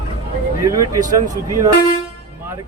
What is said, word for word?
railway station સુધીના માર્ગ